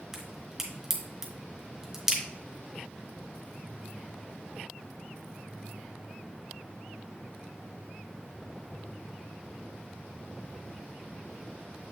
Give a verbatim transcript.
(no speech)